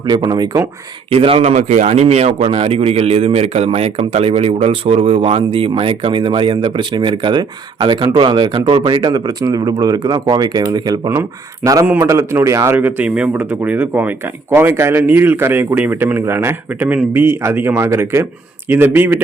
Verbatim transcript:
Play பண்ண வைக்கும். இதனால் நமக்கு அனிமியாவுக்கான அறிகுறிகள் எதுவுமே இருக்காது. மயக்கம், தலைவலி, உடல் சோர்வு, வாந்தி, மயக்கம் இந்த மாதிரி எந்த பிரச்சனையுமே இருக்காது. அதை கண்ட்ரோல் அதை கண்ட்ரோல் பண்ணிவிட்டு அந்த பிரச்சனை விடுபடுவதற்கு தான் கோவைக்காய் வந்து ஹெல்ப் பண்ணும். நரம்பு மண்டலத்தினுடைய ஆரோக்கியத்தை மேம்படுத்தக்கூடியது கோவைக்காய். கோவைக்காயில் நீரில் கரையக்கூடிய விட்டமின்களான விட்டமின் பி அதிகமாக இருக்குது. இந்த பி விட்டமின்